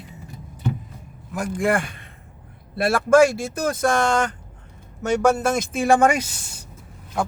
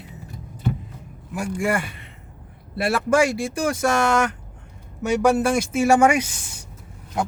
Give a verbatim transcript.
mag uh, lalakbay dito sa may bandang Estela Maris.